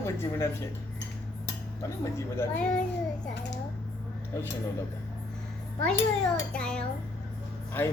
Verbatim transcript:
ભજી બનાવશે તને ભજી બનાવશે એવું છે નો ડબ્બો ભજી લો ચાયો